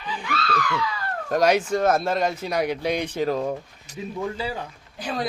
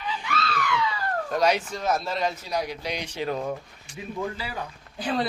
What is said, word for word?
so guys అందరు కలిసి నాకు ఎట్లా చేసారు దీన్ని గోల్డ్